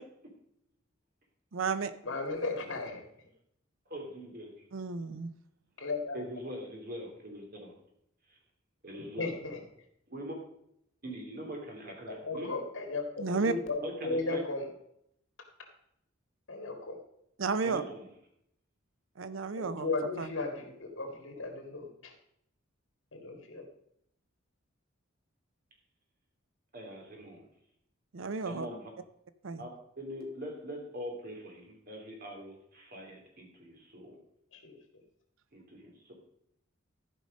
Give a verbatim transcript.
maame maame na kai oh mm it is well it is well it is well it is well we mo ini no mo twan kakra maame enyakom enyakom maame o maame o papa of late I don't know I don't feel aya zemo maame o let let's all pray for him. Every arrow fired into his soul, Jesus, into his soul,